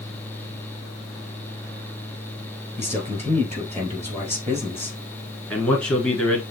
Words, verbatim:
He still continued to attend to his wife's business. And what shall be the